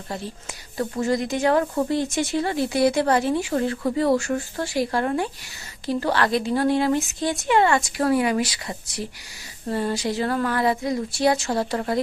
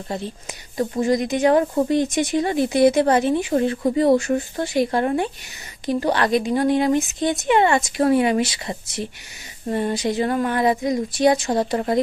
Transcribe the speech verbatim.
তরকারি। তো পুজো দিতে যাওয়ার খুবই ইচ্ছে ছিল, দিতে যেতে পারিনি, শরীর খুবই অসুস্থ সেই কারণে। কিন্তু আগের দিনও নিরামিষ খেয়েছি আর আজকেও নিরামিষ খাচ্ছি, সেই জন্য মা রাত্রে লুচি আর ছোলার তরকারি